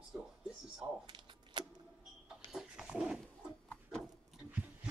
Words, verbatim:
Store. This is home.